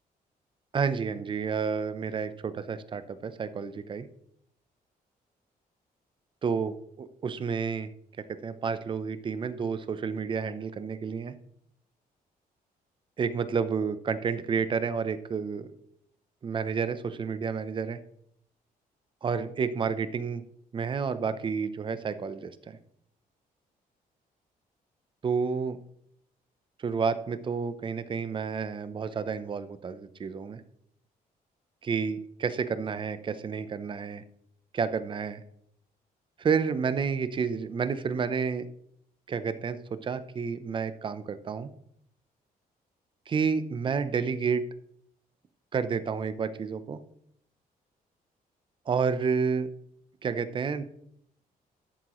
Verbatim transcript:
हाँ जी, हाँ जी। अ, मेरा एक छोटा-सा स्टार्टअप है साइकोलॉजी का ही। तो उ उसमें क्या कहते हैं पाँच लोगों की टीम है, दो सोशल मीडिया हैंडल करने के लिए हैं, एक मतलब कंटेंट क्रिएटर है और एक मैनेजर है, सोशल मीडिया मैनेजर है और एक मार्केटिंग में है और बाकी जो है साइकोलॉजिस्ट हैं। तो शुरुआत में तो कहीं न कहीं मैं बहुत ज़्यादा इन्वॉल्व होता था चीज़ों में कि कैसे करना है, कैसे नहीं करना है, क्या करना है। फिर मैंने ये चीज़ मैंने फिर मैंने क्या कहते हैं सोचा कि मैं एक काम करता हूँ कि मैं डेलीगेट कर देता हूँ एक बार चीज़ों को और क्या कहते हैं